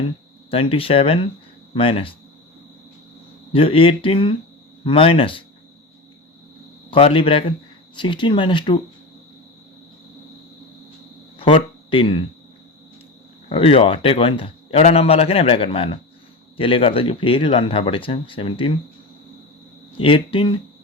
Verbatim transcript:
twenty-seven minus जो eighteen minus curly bracket sixteen minus two fourteen यो हटेको हो नि त एउटा नम्बर लेखेन ब्र्याकेटमा हाल्नु त्यसले गर्दा यो फेरि लन्ठा बढेछ seventeen eighteen